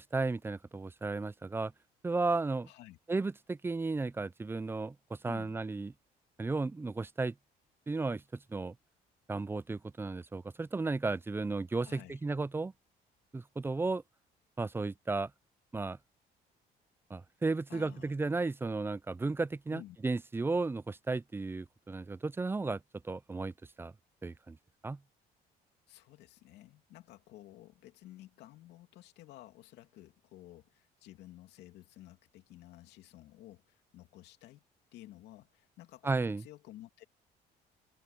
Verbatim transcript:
したいみたいなことをおっしゃられましたが、それはあの、はい。生物的に何か自分のお子うん。さんなりなりを残したいっていうのは一つの願望ということなんでしょうか？それとも何か自分の業績はい。的なこと、そういうことを、まあ、そういった、まあまあ、生物学的ああ、じゃない、そのなんか文化的うん。な遺伝子を残したいっていうことなんですが、どちらの方がちょっと思いとしたという感じですか？そうですね。なんかこう、別に願望としては、おそらくこう、自分の生物学的な子孫を残したいっていうのは、なんかこう、はい。強く思って